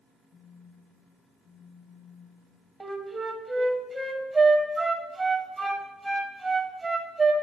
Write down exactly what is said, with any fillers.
(no speech)